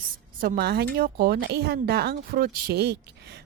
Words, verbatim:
tips. Samahan niyo ko na ihanda ang fruit shake.